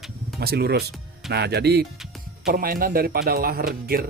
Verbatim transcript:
masih lurus. Nah, jadi permainan daripada lahar gear